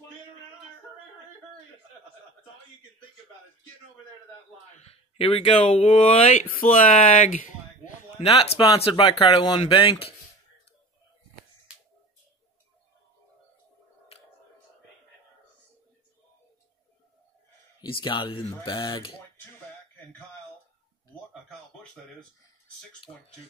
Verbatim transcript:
Get around there, hurry, hurry, hurry. That's all you can think about is getting over there to that line. Here we go, white flag. Not sponsored by Credit One Bank. He's got it in the bag. And Kyle, uh, Kyle Busch, that is, six point two.